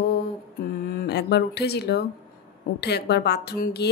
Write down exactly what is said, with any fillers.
ও একবার উঠেছিল, উঠে একবার বাথরুম গিয়ে